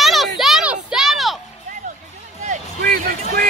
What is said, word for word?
Settle, settle, settle! Squeeze it, squeeze!